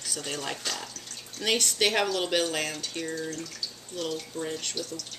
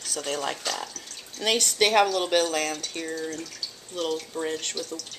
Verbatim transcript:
So they like that. And they, they have a little bit of land here and a little bridge with a